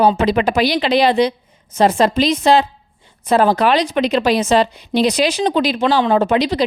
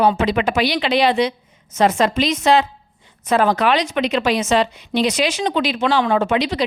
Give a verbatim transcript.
அவன் அப்படிப்பட்ட பையன் கிடையாது sir. Sir please sir. Sir அவன் காலேஜ் படிக்கிற பையன் சார். நீங்கள் ஸ்டேஷனுக்கு கூட்டிகிட்டு போனால் அவனோட படிப்பு